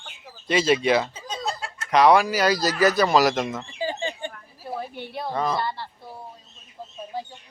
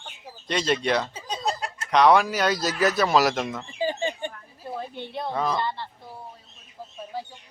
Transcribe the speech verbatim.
કઈ જગ્યા ખાવાની આવી જગ્યા છે મળે તમને? હા